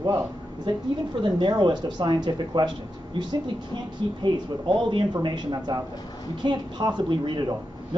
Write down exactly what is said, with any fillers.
well, is that even for the narrowest of scientific questions, you simply can't keep pace with all the information that's out there. You can't possibly read it all.